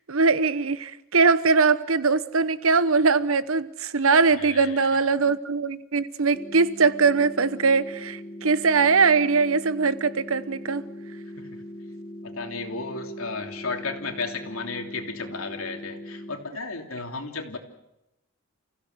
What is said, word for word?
वही, क्या फिर आपके दोस्तों ने क्या बोला? मैं तो सुना देती गंदा वाला दोस्तों को, इसमें किस चक्कर में फंस गए, कैसे आया आइडिया ये सब हरकतें करने का? पता नहीं, वो शॉर्टकट में पैसे कमाने के पीछे भाग रहे थे। और पता है, अ, हम जब